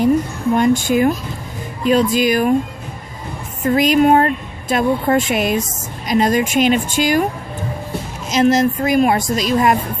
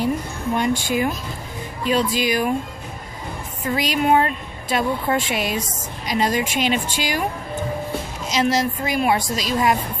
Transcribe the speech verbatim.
One, two. You'll do three more double crochets, another chain of two, and then three more, so that you have